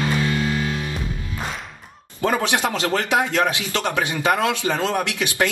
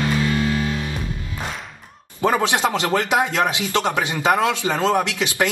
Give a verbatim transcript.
Bueno, pues ya estamos de vuelta y ahora sí toca presentaros la nueva Big Spain